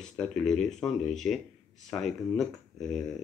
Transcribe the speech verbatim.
statüleri son derece saygınlık e,